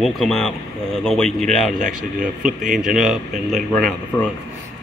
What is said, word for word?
Won't come out. Uh, the only way you can get it out is actually to flip the engine up and let it run out the front.